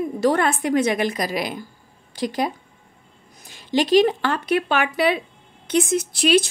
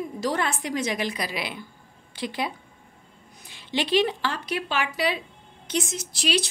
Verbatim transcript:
दो रास्ते में जगल कर रहे हैं, ठीक है, लेकिन आपके पार्टनर किसी चीज़